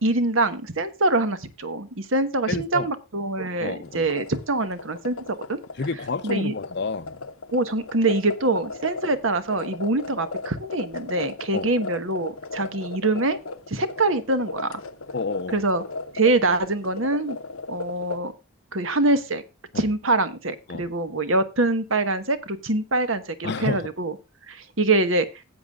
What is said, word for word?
일 인당 센서를 하나씩 줘. 이 센서가 센서. 심장박동을 어. 이제 측정하는 그런 센서거든. 되게 과학적인 것 같다. 오, 정, 근데 이게 또 센서에 따라서 이 모니터가 앞에 큰 게 있는데 개개인별로 자기 이름에 색깔이 뜨는 거야. 어어. 그래서 제일 낮은 거는 어, 그 하늘색, 진파랑색, 그리고 뭐 옅은 빨간색, 그리고 진빨간색 이렇게 해가지고 이게 이제